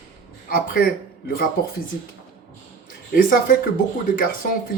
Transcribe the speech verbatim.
après le rapport physique. Et ça fait que beaucoup de garçons finissent